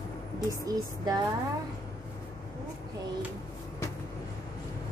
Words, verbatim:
This is the, okay.